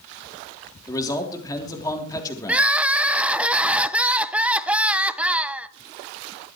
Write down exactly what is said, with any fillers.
The result depends upon Petrograd.